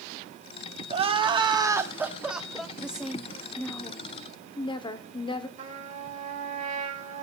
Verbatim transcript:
The same. No. Never. Never.